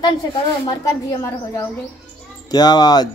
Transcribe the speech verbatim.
तन से करो, मरकर भी अमर हो जाओगे। क्या बात।